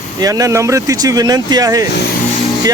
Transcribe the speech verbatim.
यांना नम्रतेची विनंती आहे